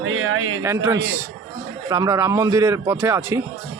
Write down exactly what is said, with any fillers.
Entrance. আমরা রাম মন্দিরের পথে আছি।